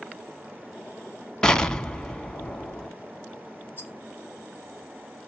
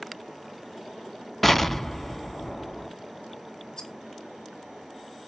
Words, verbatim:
(no speech)